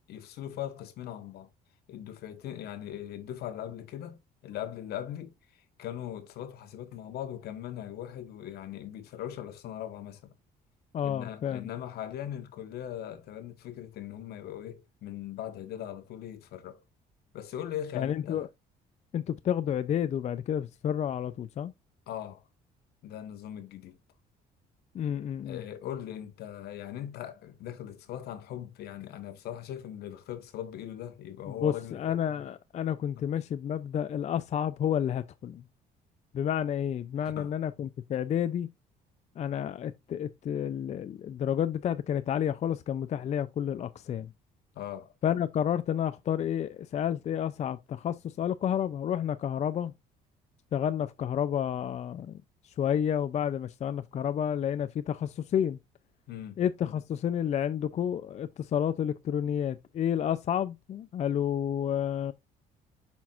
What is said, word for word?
يفصلوا فيها القسمين عن بعض. الدفعتين يعني الدفعة اللي قبل كده، اللي قبل اللي قبلي، كانوا اتصالات وحاسبات مع بعض وكان منهج واحد، ويعني بيتفرقوش إلا في سنة رابعة مثلا. اه إنها فعلا. إنما حاليا الكلية تبنت فكرة إن هم يبقوا إيه من بعد إعداد على طول إيه يتفرقوا. بس قول لي يا أخي، يعني يعني انتوا أنت. انتوا بتاخدوا اعداد وبعد كده بتتفرعوا على طول، صح؟ آه، ده النظام الجديد. امم. آه، قول لي أنت، يعني أنت داخل اتصالات عن حب؟ يعني أنا بصراحة شايف إن اللي بيختار اتصالات بإيده ده يبقى هو بص، راجل. انا انا كنت ماشي بمبدأ الاصعب هو اللي هدخل. بمعنى ايه؟ بمعنى ان انا كنت في اعدادي، انا الت... الت... ال- الدرجات بتاعتي كانت عالية خالص، كان متاح ليا كل الاقسام. آه. فانا قررت ان انا اختار ايه، سألت ايه اصعب تخصص، قالوا كهرباء. رحنا كهرباء، اشتغلنا في كهرباء شوية، وبعد ما اشتغلنا في كهرباء لقينا في تخصصين. ايه التخصصين اللي عندكم؟ اتصالات والكترونيات. ايه الاصعب؟ قالوا